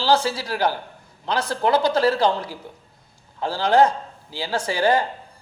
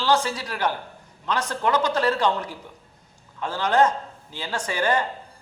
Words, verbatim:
எல்லாம் செஞ்சுட்டு இருக்காங்க. மனசு குழப்பத்தில் இருக்கு அவங்களுக்கு. இப்போ அதனால நீ என்ன செய்யற,